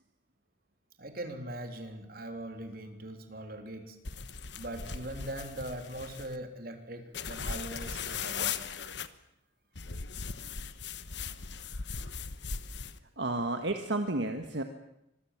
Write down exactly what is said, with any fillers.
I can imagine. I've only been to smaller gigs, but even then, the atmosphere electric the always. Uh, it's something else.